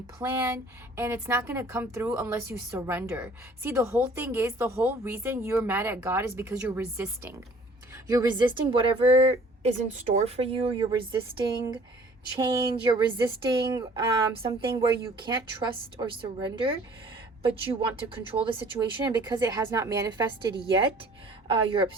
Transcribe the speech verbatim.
plan, and it's not going to come through unless you surrender. See, the whole thing is, the whole reason you're mad at God is because you're resisting. You're resisting whatever is in store for you. You're resisting change. You're resisting um, something where you can't trust or surrender, but you want to control the situation. And because it has not manifested yet, uh, you're